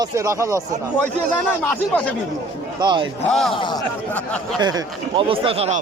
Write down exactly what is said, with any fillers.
রাখা যাচ্ছে না, পয়সা যায় না, মাসির পাশে তাই অবস্থা খারাপ।